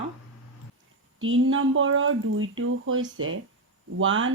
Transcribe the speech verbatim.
तीन নম্বৰৰ দুইটো হৈছে one